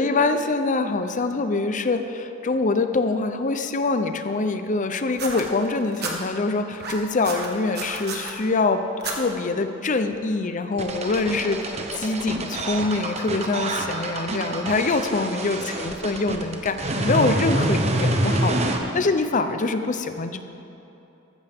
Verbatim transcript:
一般现在好像特别是中国的动画，它会希望你成为一个树立一个伟光正的形象，就是说主角永远是需要特别的正义，然后无论是机警聪明，特别像翔阳这样的，他又聪明又勤奋又能干，没有任何一点不好。但是你反而就是不喜欢这